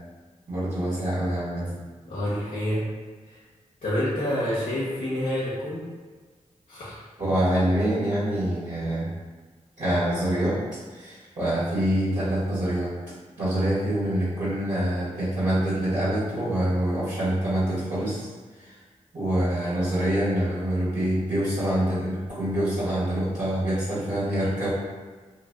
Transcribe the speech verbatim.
برضه ساعة أوي عامة. اه دي حقيقة. طب انت شايف في نهاية للكون؟ هو علميا يعني آه، كنظريات، وفي ثلاث نظريات. نظرية فيهم إن الكون آه، بيتمدد للأبد ومبيقفش عن التمدد خالص. ونظرية إن بي- بيوصل عند الكون بيوصل عند نقطة بيحصل فيها انهيار كون.